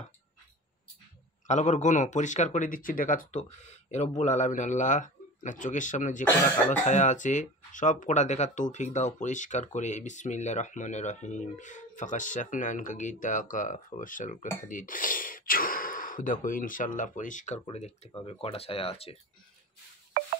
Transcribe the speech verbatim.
ভালো করে গোনো, পরিষ্কার করে দিচ্ছি দেখাচ্ছ তো। এ রব্বুল আলামিন আল্লাহ না চোখের সামনে যে কটা কালো ছায়া আছে সব কটা দেখার তৌফিক দাও পরিষ্কার করে। বিসমিল্লাহির রহমানির রহিম। ফাকাশাফনা আনকা গিতাকা ফাবাশশারুকা হাদিদ। দেখো ইনশাআল্লাহ পরিষ্কার করে দেখতে পাবে কটা ছায়া আছে।